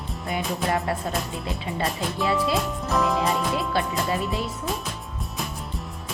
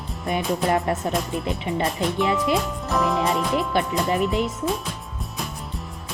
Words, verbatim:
તો અહીંયા ઢોકળા આપણા સરસ રીતે ઠંડા થઈ ગયા છે. હવે એને આ રીતે કટ લગાવી દઈશું.